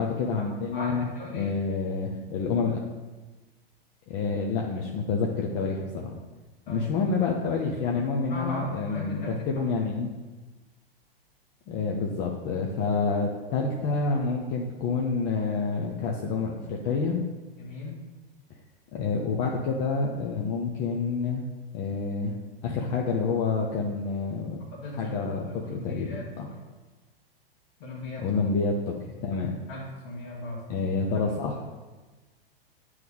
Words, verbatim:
بعد كده عندنا آه الأمم آه لا مش متذكر التواريخ بصراحة. مش مهم بقى التواريخ، يعني المهم إن أنا ترتيبهم يعني آه بالظبط. فالتالتة ممكن تكون آه كأس الأمم الأفريقية. آه وبعد كده آه ممكن آه آخر حاجة اللي هو كان آه حاجة على طوكيو تقريبا. صح، أولمبياد طوكيو. تمام. آه يا ترى صح؟